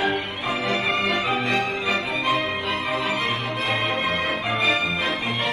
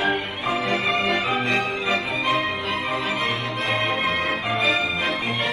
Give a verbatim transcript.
(no speech)